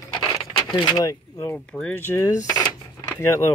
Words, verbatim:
There's like little bridges. They got little